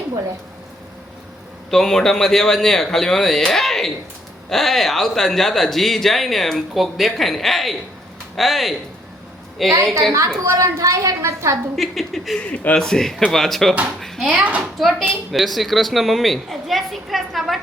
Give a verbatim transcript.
બોલે તો મોઢામાંથી અવાજ નહીં ખાલી મને એ એ આવતા ને જાતા જી જાય ને એમ કોક દેખાય ને એ એ એ કે માથું વરણ થાય હે કે નથી થાતું હસે પાછો હે ચોટી જય શ્રી કૃષ્ણ મમ્મી જય શ્રી કૃષ્ણ